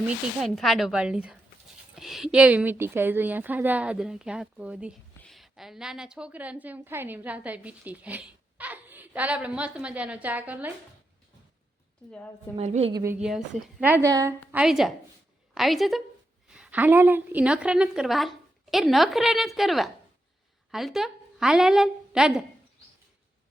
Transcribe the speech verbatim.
મીઠી ખાઈને ખાડો પાડી લીધો એવી મીઠી ખાઈ તો અહીંયા ખાધા જ રાખે આખો દી નાના છોકરાને છે એમ ખાય ને એમ રાધા મીઠી ખાય ચાલો આપણે મસ્ત મજાનો ચા કરી લઈ આવશે મારી ભેગી ભેગી આવશે રાધા આવી જા આવી જા તો હાલ હાલ હાલ એ નખરા નથી કરવા હાલ એ નખરા નથી કરવા હાલ તો હાલ હાલ હાલ રાધા